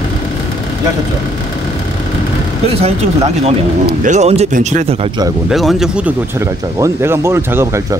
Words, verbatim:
이해하셨죠? 그렇게 사진 찍어서 남겨놓으면 내가 언제 벤츄레이터 갈 줄 알고 내가 언제 후드 교체를 갈 줄 알고 내가 뭘 작업을 갈 줄 알고